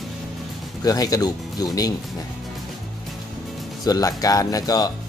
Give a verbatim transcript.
เพื่อให้กระดูกอยู่นิ่งนะส่วนหลักการนะก็